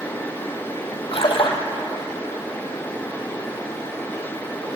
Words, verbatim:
(no speech)